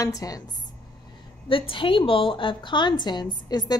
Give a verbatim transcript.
Contents. The table of contents is the